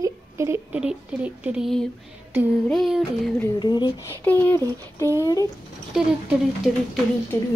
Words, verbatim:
do do do do do do do do do do do do do do do do do do do do do do